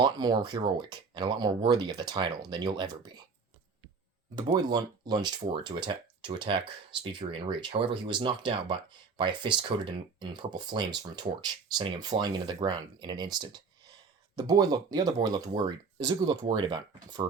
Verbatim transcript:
a lot more heroic and a lot more worthy of the title than you'll ever be. The boy lun- lunged forward to attack to attack Speed, Fury, and Rage. However, he was knocked down by, by a fist coated in, in purple flames from Torch, sending him flying into the ground in an instant. The boy looked. The other boy looked worried. Izuku looked worried about for